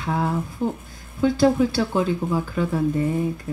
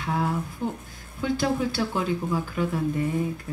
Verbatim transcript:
다 후, 훌쩍훌쩍거리고 막 그러던데 그